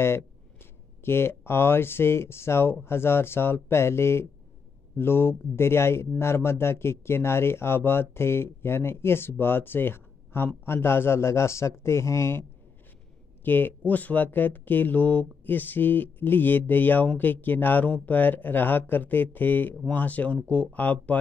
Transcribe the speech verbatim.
है कि आज से सौ हज़ार साल पहले लोग दरियाई नर्मदा के किनारे आबाद थे। यानी इस बात से हम अंदाज़ा लगा सकते हैं कि उस वक़्त के लोग इसीलिए दरियाओं के किनारों पर रहा करते थे, वहाँ से उनको आब